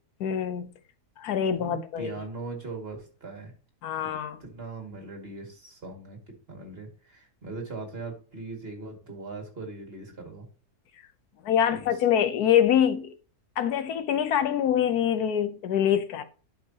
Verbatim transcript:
हम्म। अरे बहुत वो बढ़िया। पियानो जो बजता है, हाँ। कितना मेलोडियस सॉन्ग है, कितना मेलोडी। मैं तो चाहता हूँ यार, प्लीज एक बार दोबारा इसको री रिलीज कर दो। हाँ यार, सच प्लीज। में ये भी। अब जैसे इतनी सारी मूवी री रिलीज कर,